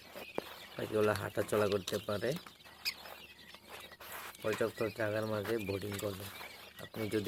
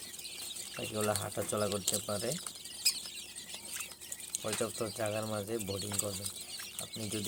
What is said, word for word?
পাখিগুলো হাঁটা চলা করতে পারে, পর্যাপ্ত জায়গার মাঝে বোর্ডিং করবেন। আপনি যদি